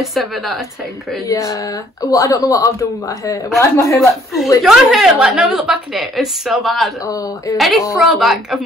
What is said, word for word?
seven out of ten cringe. Yeah. Well, I don't know what I've done with my hair. Why is my hair like flipped? Your hair, like, now we look back at it, is so bad. Oh, it was Any awful. throwback of